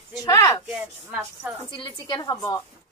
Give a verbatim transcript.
chilli chicken মাছ chilli chicken হব